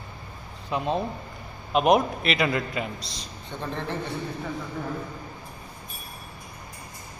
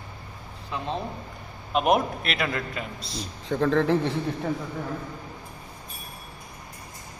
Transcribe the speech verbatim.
somehow about eight hundred grams. Second rating किसी distance करते हैं हम